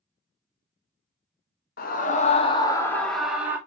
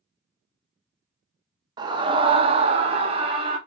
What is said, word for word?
(no speech)